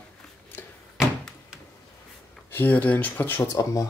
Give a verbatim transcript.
hier den Spritzschutz abmachen.